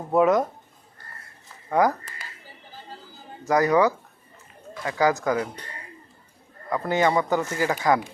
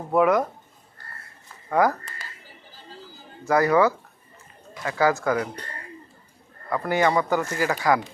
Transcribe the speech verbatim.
বড় হ্যাঁ যাই হোক এক কাজ করেন আপনি আমার তরফ থেকে এটা খান।